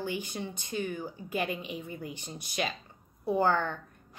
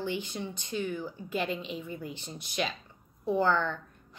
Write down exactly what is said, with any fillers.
relation to getting a relationship or